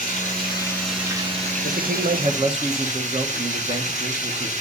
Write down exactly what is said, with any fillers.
As the king might have less reason to exult in his advantages, which his